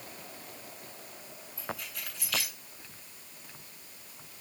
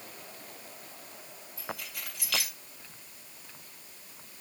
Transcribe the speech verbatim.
(no speech)